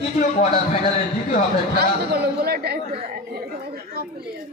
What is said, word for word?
তৃতীয় কোয়ার্টার ফাইনালের দ্বিতীয় হাফের খেলা।